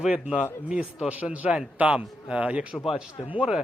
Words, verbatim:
Видно місто Шенжень, там, якщо бачите, море.